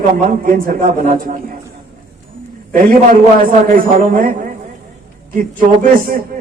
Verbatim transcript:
का मन केंद्र सरकार बना चुकी है। पहली बार हुआ ऐसा कई सालों में कि चौबीस